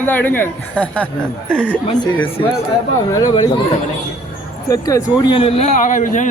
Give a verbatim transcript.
எடுங்க சோடியன் இல்லை ஆகாய